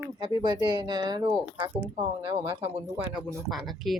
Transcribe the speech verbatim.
แฮปปี้เบิร์ธเดย์นะลูกพระคุ้มครองนะหม่าม่าทำบุญทุกวันเอาบุญมาฝากลักกี้